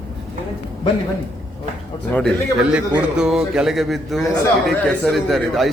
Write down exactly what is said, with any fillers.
ಬನ್ನಿ ಬನ್ನಿ ನೋಡಿ ಎಲ್ಲಿ ಕುಡಿದು ಕೆಳಗೆ ಬಿದ್ದು ಇಡೀ ಕೆಸರಿದ್ದಾರೆ.